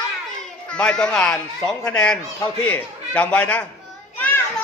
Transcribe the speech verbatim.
ไม่ต้องอ่านสองคะแนนเข้าที่จำไว้นะ